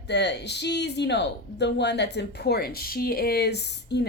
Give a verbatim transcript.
the she's, you know, the one that's important. She is, you